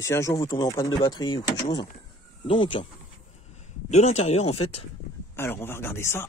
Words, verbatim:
Si un jour vous tombez en panne de batterie ou quelque chose. Donc, de l'intérieur en fait, alors on va regarder ça.